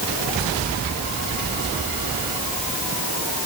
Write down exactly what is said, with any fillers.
(no speech)